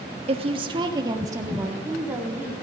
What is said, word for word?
If you strike against a point,